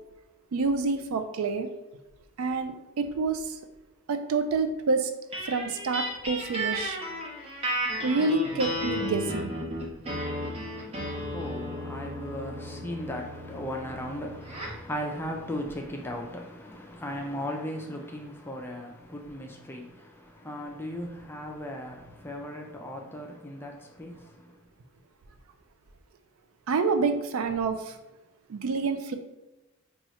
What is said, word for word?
Lucy Fauclair, and it was a total twist from start to finish. Really kept me guessing. Oh, I've uh, seen that one around. I'll have to check it out. I am always looking for a good mystery. Uh, do you have a favorite author in that space? I'm a big fan of Gillian Flynn.